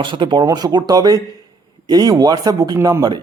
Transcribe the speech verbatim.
আমার সাথে পরামর্শ করতে হবে এই হোয়াটসঅ্যাপ বুকিং নাম্বারে।